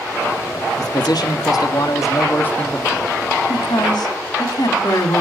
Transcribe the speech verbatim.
His position in coastal water is more worse than before. Because he can't very well